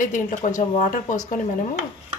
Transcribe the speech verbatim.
దీంట్లో కొంచెం వాటర్ పోసుకొని మనము